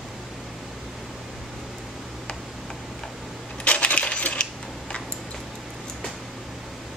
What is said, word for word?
(no speech)